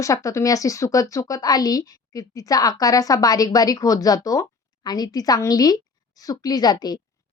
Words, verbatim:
शकता तुम्ही अशी सुकत सुकत आली की तिचा आकार असा बारीक बारीक होत जातो आणि ती चांगली सुकली जाते.